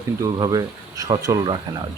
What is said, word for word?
কিন্তু ওইভাবে সচল রাখে না।